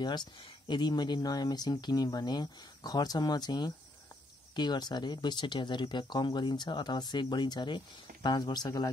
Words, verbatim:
यदि मैले नयाँ मेसिन किने भने खर्चमा चाहिँ के गर्छ अरे बैसठी हजार रुपैयाँ कम गरिन्छ अथवा चेक बढिन्छ अरे पाँच वर्षको लागि